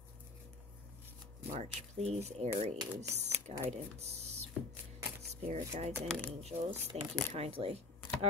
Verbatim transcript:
March, please, Aries. Guidance. Spirit guides and angels. Thank you kindly. All